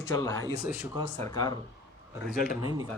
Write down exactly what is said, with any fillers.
चल रहा है, इस इशू का सरकार रिजल्ट नहीं निकाल